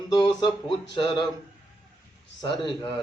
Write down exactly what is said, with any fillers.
சந்தோஷ பூச்சரம் சரிகார